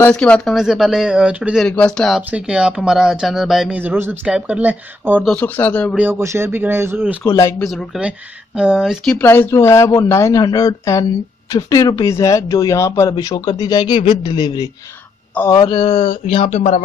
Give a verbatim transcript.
तो इसकी बात करने से पहले छोटी सी रिक्वेस्ट है आपसे कि आप हमारा चैनल बाय मी ज़रूर सब्सक्राइब कर लें और दोस्तों के साथ वीडियो को शेयर भी करें, इसको लाइक भी ज़रूर करें। इसकी प्राइस जो है वो nine hundred and fifty rupees है जो यहाँ पर अभी शो कर दी जाएगी विद डिलीवरी। और यहाँ पे हमारा